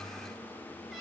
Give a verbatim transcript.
(no speech)